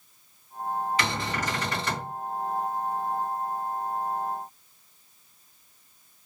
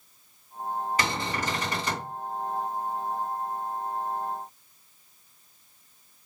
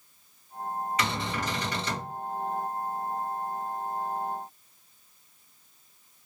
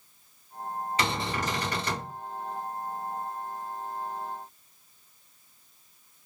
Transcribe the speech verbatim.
(no speech)